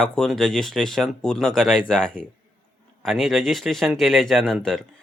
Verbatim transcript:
टाकून रजिस्ट्रेशन पूर्ण करायचं आहे आणि रजिस्ट्रेशन केल्याच्यानंतर